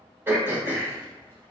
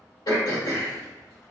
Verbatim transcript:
(no speech)